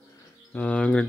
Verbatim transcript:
Uh, I'm going to